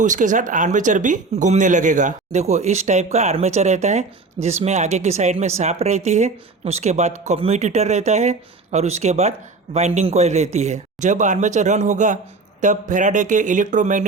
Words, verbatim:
उसके साथ आर्मेचर भी घूमने लगेगा। देखो इस टाइप का आर्मेचर रहता है जिसमें आगे की साइड में शाफ्ट रहती है, उसके बाद कम्यूटेटर रहता है और उसके बाद वाइंडिंग कॉइल रहती है। जब आर्मेचर रन होगा तब फैराडे के इलेक्ट्रोमैग्नेटिक